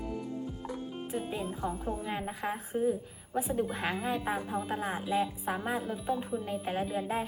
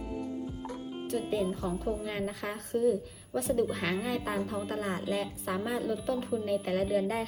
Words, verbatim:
จุดเด่นของโครงงานนะคะคือวัสดุหาง่ายตามท้องตลาดและสามารถลดต้นทุนในแต่ละเดือนได้